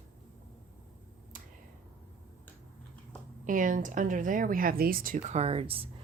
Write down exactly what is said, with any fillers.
And under there we have these two cards.